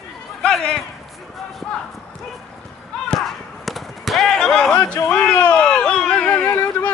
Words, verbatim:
¡Dale! ¡Eh, ocho, uno! ¡Vamos, dale, dale, dale, otro más!